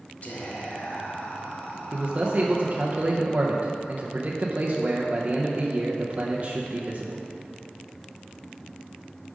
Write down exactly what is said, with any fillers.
He was thus able to calculate an orbit and to predict a place where, by the end of the year, the planet should be visible.